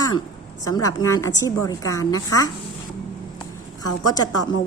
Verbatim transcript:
สำหรับงานอาชีพบริการนะคะเขาก็จะตอบมา